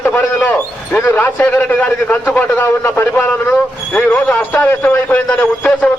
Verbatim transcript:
పరిధిలో ఇది రాజశేఖర రెడ్డి గారికి కంచుకోటగా ఉన్న పరిపాలనను ఈ రోజు అష్టావ్యస్తం అయిపోయిందనే ఉద్దేశం